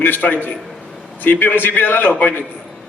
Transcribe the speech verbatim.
Minister ആയിട്ട് C P M C P അല്ലല്ലോ appoint ചെയ്തത്.